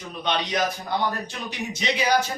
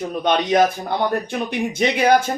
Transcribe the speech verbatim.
জন্য দাঁড়িয়ে আছেন, আমাদের জন্য তিনি জেগে আছেন।